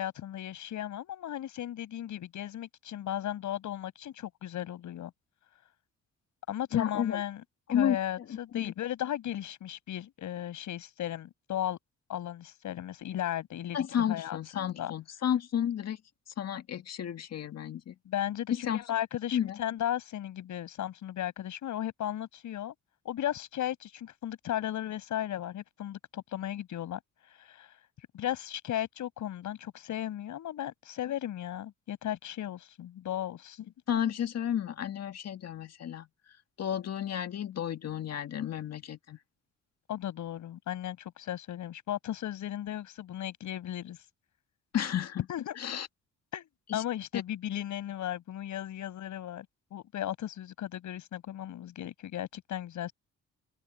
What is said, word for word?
hayatında yaşayamam ama, hani, senin dediğin gibi gezmek için, bazen doğada olmak için çok güzel oluyor. Ama Ya, evet. tamamen köy Ama işte hayatı değil. Böyle daha gelişmiş bir, eee, şey isterim, doğal alan isterim mesela ileride, Ha, ileriki Samsun, hayatımda. Samsun. Samsun direkt sana yakışır bir şehir bence. Bence de, Hiç çünkü benim Samsun'a arkadaşım gittin bir mi? tane daha senin gibi Samsunlu bir arkadaşım var. O hep anlatıyor. O biraz şikâyetçi çünkü fındık tarlaları vesaire var. Hep fındık toplamaya gidiyorlar. Biraz şikâyetçi o konudan. Çok sevmiyor ama ben severim ya. Yeter ki şey olsun, doğa olsun. Sana bir şey söyleyeyim mi? Annem hep şey diyor mesela. Doğduğun yer değil, doyduğun yerdir memleketim. O da doğru. Annen çok güzel söylemiş. Bu atasözlerinde yoksa bunu ekleyebiliriz. Ama İşte işte bir bilineni var. Bunun yaz yazarı var. Bu bir atasözü kategorisine koymamamız gerekiyor. Gerçekten güzel.